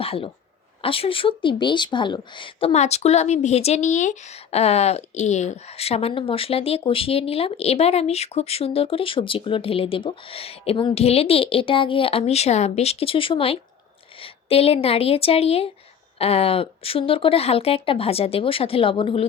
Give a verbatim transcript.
ভালো, আসলে সত্যি বেশ ভালো। তো মাছগুলো আমি ভেজে নিয়ে এ সামান্য মশলা দিয়ে কষিয়ে নিলাম। এবার আমি খুব সুন্দর করে সবজিগুলো ঢেলে দেব এবং ঢেলে দিয়ে এটা আগে আমি বেশ কিছু সময় তেলে নাড়িয়ে চাড়িয়ে সুন্দর করে হালকা একটা ভাজা দেব, সাথে লবণ হলুদ